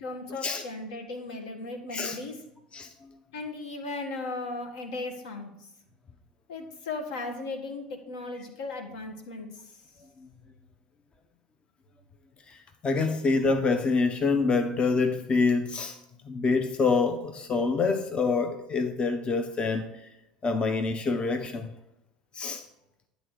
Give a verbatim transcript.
terms of generating melo- melodies and even uh, entire songs. It's a fascinating technological advancements. I can see the fascination, but does it feel a bit so soulless, or is that just an uh, my initial reaction?